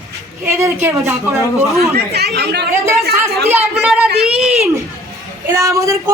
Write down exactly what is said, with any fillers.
এদেরকে যা করার করুন, এদের শাস্তি আপনারা দিন। এরা আমাদের